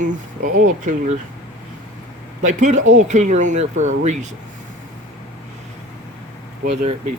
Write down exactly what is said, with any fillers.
An oil cooler. They put an oil cooler on there for a reason. Whether it be